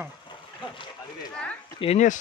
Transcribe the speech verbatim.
ఏం చేస్తా